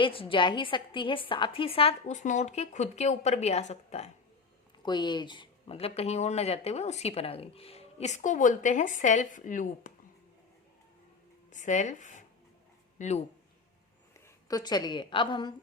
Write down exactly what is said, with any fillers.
As जा ही सकती है, साथ ही साथ उस नोट के खुद के ऊपर भी आ सकता है कोई एज, मतलब कहीं और न जाते हुए उसी पर आ गई। इसको बोलते हैं सेल्फ लूप, सेल्फ लूप। तो चलिए अब हम